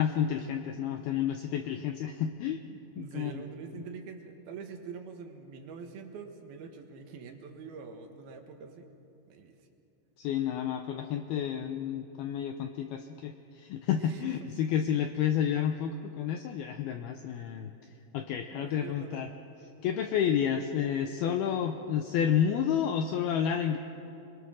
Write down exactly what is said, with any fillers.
inteligentes, ¿no? Este mundo necesita inteligencia. Sí, el Como, mundo necesita inteligencia. Tal vez si estuviéramos en mil novecientos, mil ochocientos, mil quinientos, digo, o una época así. Maybe sí. sí, nada más, pero la gente mm, está medio tontita, así que, así que si le puedes ayudar un poco con eso, ya, además. Eh, ok, A ahora ver, te voy a pregúntame. preguntar, ¿qué preferirías? Eh, ¿solo ser mudo o solo hablar en